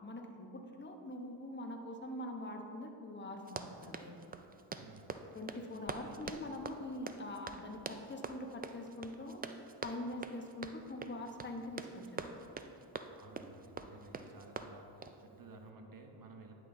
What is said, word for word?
మనకి రోజులో నువ్వు మన కోసం మనం వాడుకున్న టూ అవర్స్ మాత్రమే. ట్వంటీ ఫోర్ అవర్స్‌ని మనము ఈ ఆహ్, దాన్ని కట్ చేసుకుంటూ, కట్ చేసుకుంటూ, టైం వేస్ట్ చేసుకుంటూ టూ అవర్స్ టైంకి తీసుకొచ్చేస్తాం.